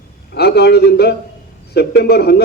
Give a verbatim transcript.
ಆ ಕಾರಣದಿಂದ ಸೆಪ್ಟೆಂಬರ್ ಹನ್ನೊಂದು